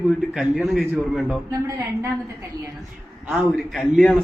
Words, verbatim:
പോയിട്ട് കല്യാണം കഴിച്ച ഓർമ്മയുണ്ടോ? നമ്മുടെ രണ്ടാമത്തെ കല്യാണം. ആ ഒരു കല്യാണ